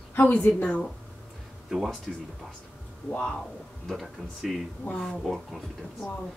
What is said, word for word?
How is it now? The worst is in the past. Wow. That I can say wow. with all confidence. Wow.